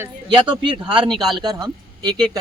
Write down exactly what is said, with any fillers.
या तो फिर घर निकाल कर हम एक एक